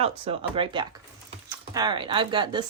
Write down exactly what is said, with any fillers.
out, so I'll be right back. All right, I've got this